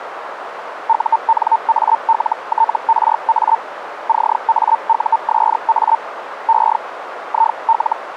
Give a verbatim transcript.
(no speech)